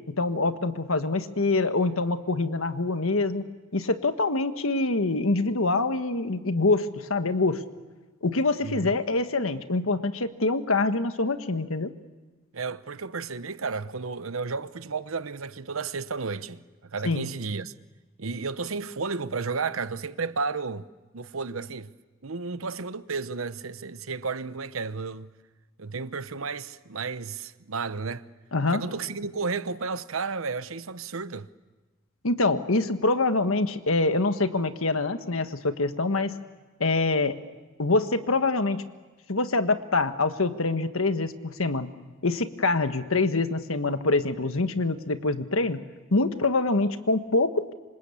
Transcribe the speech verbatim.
então optam por fazer uma esteira, ou então uma corrida na rua mesmo. Isso é totalmente individual e, e gosto, sabe? É gosto. O que você fizer é excelente. O importante é ter um cardio na sua rotina, entendeu? É, porque eu percebi, cara, quando eu, né, eu jogo futebol com os amigos aqui toda sexta-noite, a cada Sim. quinze dias. E eu tô sem fôlego pra jogar, cara, tô sem preparo no fôlego, assim, não, não tô acima do peso, né? Você se recorda de mim como é que é? Eu, eu tenho um perfil mais, mais magro, né? Uhum. Só que eu tô conseguindo correr, acompanhar os caras, velho, eu achei isso um absurdo. Então, isso provavelmente, é, eu não sei como é que era antes, né, essa sua questão, mas é, você provavelmente, se você adaptar ao seu treino de três vezes por semana, esse cardio três vezes na semana, por exemplo, os vinte minutos depois do treino, muito provavelmente com pouco